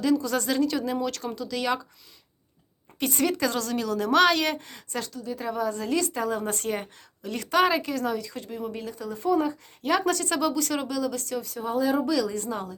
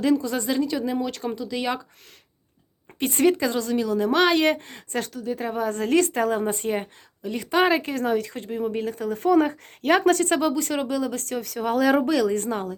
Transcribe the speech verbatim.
Будинку зазирніть одним очком туди як. Підсвітки, зрозуміло, немає, це ж туди треба залізти, але в нас є ліхтарики, навіть хоч би і в мобільних телефонах. Як, значить, це бабуся робила без цього всього? Але робили і знали.